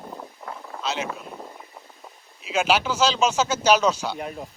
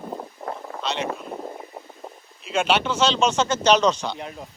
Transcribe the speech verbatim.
ಆ ಲೆಕ್ಕ. ಈಗ ಡಾಕ್ಟರ್ ಸಾಯಿಲ್ ಬಳಸಕ್ಕೆ ಎರಡು ವರ್ಷ ಎರಡು ವರ್ಷ